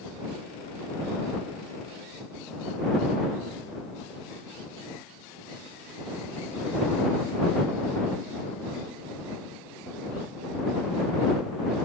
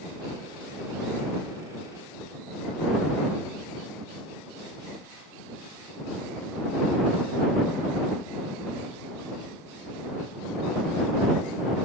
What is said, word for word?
(no speech)